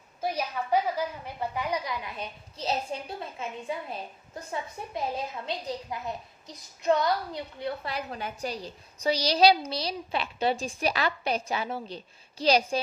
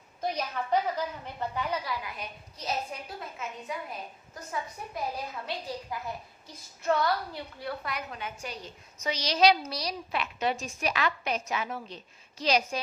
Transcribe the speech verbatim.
तो यहाँ पर अगर हमें पता लगाना है कि एस एन टू मैकेनिज्म है तो सबसे पहले हमें देखना है कि स्ट्रॉन्ग न्यूक्लियोफाइल होना चाहिए। सो so, ये है मेन फैक्टर जिससे आप पहचानोगे कि एस एन